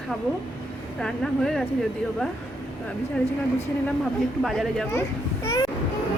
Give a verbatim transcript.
খাবো। রান্না হয়ে গেছে যদিও বা, বিছানা টিছানা গুছিয়ে নিলাম, ভাবছি একটু বাজারে যাব।